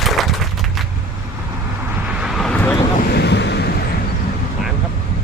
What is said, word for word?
สวยเลยครับ